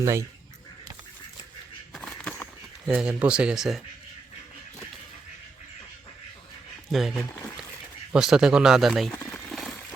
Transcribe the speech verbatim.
নাই, দেখেন পচে গেছে। দেখেন বস্তাতে কোনো আদা নাই।